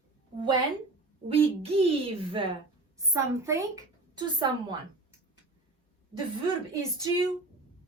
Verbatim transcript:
when we give something to someone. The verb is to